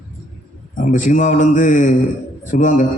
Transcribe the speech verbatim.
நம்ம சினிமாவிலேருந்து சொல்லுவாங்க,